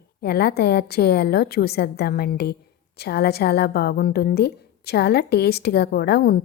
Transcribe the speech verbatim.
ఎలా తయారు చేయాలో చూసేద్దామండి. చాలా చాలా బాగుంటుంది, చాలా టేస్ట్గా కూడా ఉంటుంది.